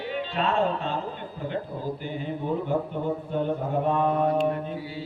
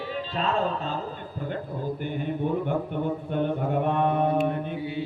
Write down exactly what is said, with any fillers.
चार अवतारों में प्रकट होते हैं। बोल भक्त वत्सल भगवान की।